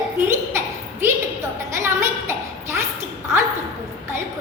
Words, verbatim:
பிரித்த வீட்டு தோட்டங்கள் அமைத்த பிளாஸ்டிக் பால் பொருட்கள்